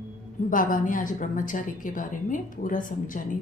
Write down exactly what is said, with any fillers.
बाबा ने आज ब्रह्मचारी के बारे में पूरा समझाने